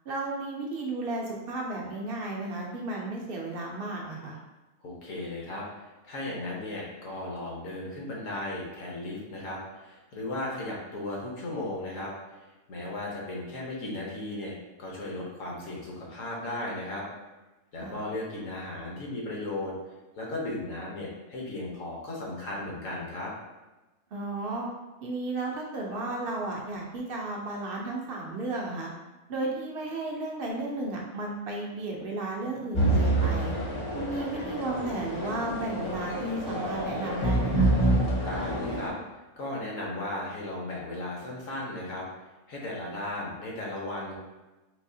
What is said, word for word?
เรามีวิธีดูแลสุขภาพแบบง่ายๆไหมคะที่มันไม่เสียเวลามากอะค่ะโอเคเลยครับถ้าอย่างนั้นเนี่ยก็ลองเดินขึ้นบันไดแทนลิฟต์นะครับหรือว่าขยับตัวทุกชั่วโมงนะครับแม้ว่าจะเป็นแค่ไม่กี่นาทีเนี่ยก็ช่วยลดความเสี่ยงสุขภาพได้นะครับแล้วก็เลือกกินอาหารที่มีประโยชน์แล้วก็ดื่มน้ำเนี่ยให้เพียงพอก็สำคัญเหมือนกันครับ อ๋อทีนี้แล้วถ้าเกิดว่าเราอะอยากที่จะบาลันซ์ทั้งสามเรื่องอะค่ะโดยที่ไม่ให้เรื่องใดเรื่องหนึ่งอะมันไปเบียดเวลาเรื่องอื่นเกินไปคุณมีวิธีวางแผนหรือว่าแบ่งเวลาที่สามารถแนะนำได้ไหมคะได้เลยครับก็แนะนำว่าให้ลองแบ่งเวลาสั้นๆเลยครับให้แต่ละด้านในแต่ละวัน